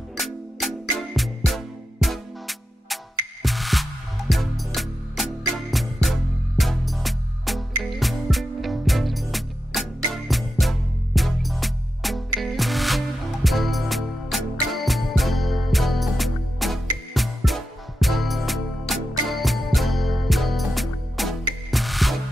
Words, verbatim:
(no speech)